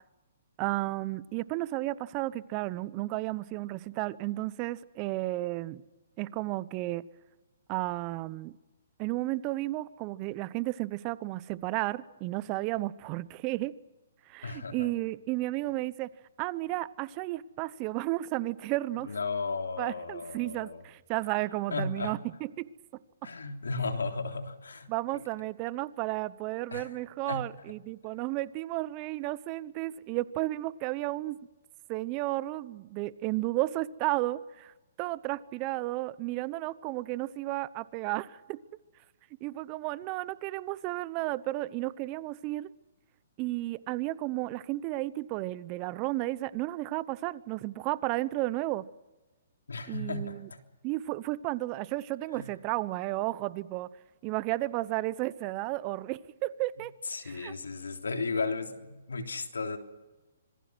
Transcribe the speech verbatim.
Am, y después nos había pasado que, claro, nu- nunca habíamos ido a un recital, entonces eh, es como que am, en un momento vimos como que la gente se empezaba como a separar y no sabíamos por qué. Y, y mi amigo me dice, ah, mira, allá hay espacio, vamos a meternos. Para... Sí, ya, No. ya sabes cómo terminó eso. No. Vamos a meternos para poder ver mejor. Y tipo, nos metimos re inocentes y después vimos que había un señor de, en dudoso estado, todo transpirado, mirándonos como que nos iba a pegar. Y fue como, no, no queremos saber nada, perdón. Y nos queríamos ir. Y había como la gente de ahí, tipo de, de la ronda esa, no nos dejaba pasar, nos empujaba para adentro de nuevo. Y, y fue, fue espantoso. Ah, Yo, yo tengo ese trauma, eh, ojo, tipo, imagínate pasar eso a esa edad, horrible. Sí, sí, sí, está igual, es muy chistoso.